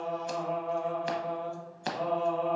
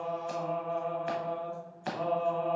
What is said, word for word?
(no speech)